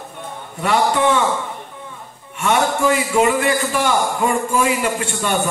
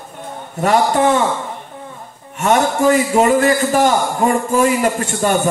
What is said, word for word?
रातां हर कोई गुण वेखदा, हुण कोई न पुछदा।